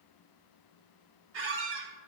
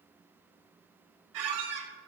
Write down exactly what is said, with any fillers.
(no speech)